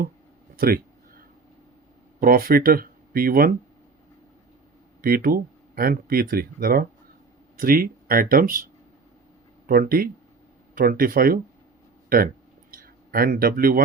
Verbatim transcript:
three. Profit P one, P two and P three. There are three items, twenty, twenty-five, ten, and W one